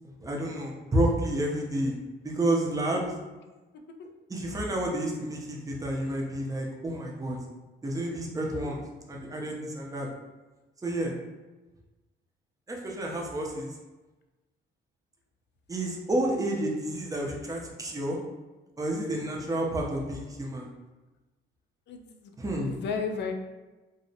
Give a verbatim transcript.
I don't know, broccoli every day. Because labs, if you find out what they used to make it later, you might be like, oh my god, there's only these earthworms and they added this and that. So yeah, next question I have for us is Is old age a disease that we should try to cure, or is it a natural part of being human? It's Hmm. very, very